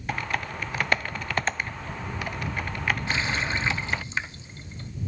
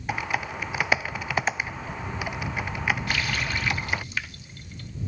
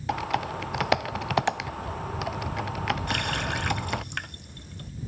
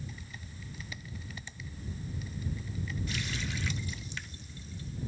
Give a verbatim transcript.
(no speech)